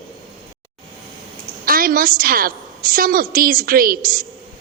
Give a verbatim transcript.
I must have some of these grapes.